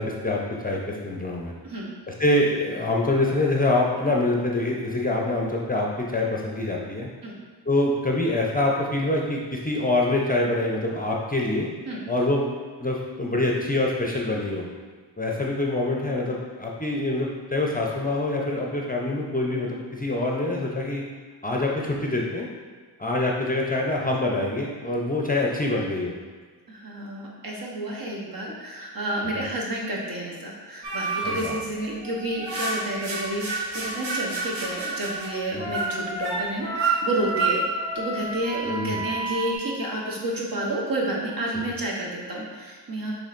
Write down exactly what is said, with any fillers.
से आपको चाय कैसे बन रहा हूँ मैं। हुँ, ऐसे आमतौर जैसे ना जैसे आप ना मुझे देखिए जैसे कि आपने आमतौर पे आपकी चाय पसंद की जाती है। हुँ, तो कभी ऐसा आपको फ़ील हुआ है कि किसी और ने चाय बनाई मतलब आपके लिए हुँ। और वो मतलब बड़ी अच्छी और स्पेशल बनी हो? तो ऐसा भी कोई मोमेंट है मतलब आपकी मतलब चाहे वो सासू माँ हो या फिर आपकी फैमिली में कोई भी मतलब किसी और ने ना सोचा कि आज आपको छुट्टी देते हैं, आज आपकी जगह चाय ना हम बनाएँगे और वो चाय अच्छी बन गई हो? हाँ, ऐसा हुआ है एक बार। अ, मेरे हाँ, हस्बैंड करते हैं ऐसा। बाकी तो अरे किसी वाह! किसी ने, क्योंकि क्या होता है कभी-कभी वो कहते हैं चलो ठीक है, जब ये हुँ, मेरी छोटी डॉटर है ना, वो रोती है, तो वो कहती है हुँ, कहते हैं कि ठीक है आप इसको छुपा दो, कोई बात नहीं, आज मैं हुँ। चाय कर देता हूँ। मैं यहाँ